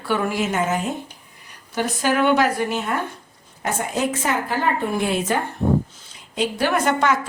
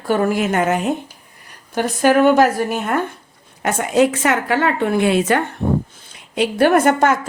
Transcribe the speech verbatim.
करून घेणार आहे। तर सर्व बाजूने हा असा एकसारखा लाटून घ्यायचा, एकदम असा पातळ